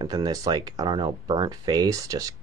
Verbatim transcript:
than this, like, I don't know, burnt face just